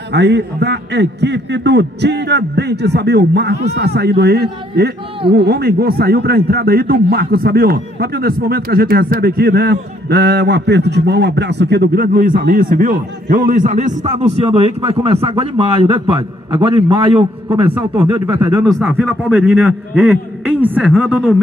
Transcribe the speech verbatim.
aí da equipe do Tiradentes, Fabinho. O Marcos tá saindo aí e o Homem Gol saiu pra entrada aí do Marcos, Fabinho. Fabinho, nesse momento que a gente recebe aqui, né, é, um aperto de mão, um abraço aqui do grande Luiz Alice, viu? E o Luiz Alice está anunciando aí que vai começar agora em maio, né, pai? Agora em maio, começar o torneio de veteranos na Vila Palmeirinha e encerrando no